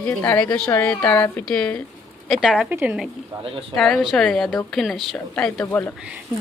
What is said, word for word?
যে তারকেশ্বরে তারাপীঠে এই তারাপীঠের নাকি তারকেশ্বরে আর দক্ষিণেশ্বর তাই তো বলো।